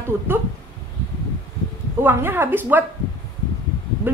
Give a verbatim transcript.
tutup, uangnya habis buat